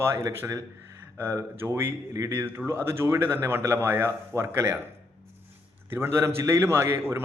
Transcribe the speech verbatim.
ഇലക്ഷനിൽ ജോയി ലീഡ് ചെയ്തിട്ടുള്ളൂ. അത് ജോയിയുടെ തന്നെ മണ്ഡലമായ വർക്കലയാണ്. തിരുവനന്തപുരം ജില്ലയിലും ആകെ ഒരു